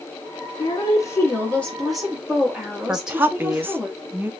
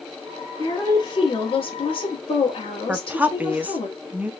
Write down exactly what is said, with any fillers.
Here I feel those blessed bow arrows. For puppies, new